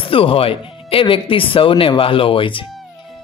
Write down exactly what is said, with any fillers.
વસ્તુ હોય એ વ્યક્તિ સૌને વહાલો હોય છે.